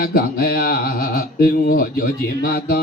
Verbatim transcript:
Kang ya, imo joji mata.